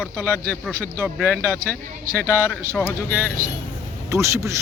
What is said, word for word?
আগরতলার যে প্রসিদ্ধ ব্র্যান্ড আছে সেটার সহযোগে তুলসী